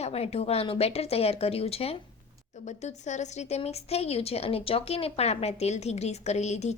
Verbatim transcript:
આપણે ઢોકળાનું બેટર તૈયાર કર્યું છે. તો બધું જ સરસ રીતે મિક્સ થઈ ગયું છે અને ચોકીને પણ આપણે તેલથી ગ્રીસ કરી લીધી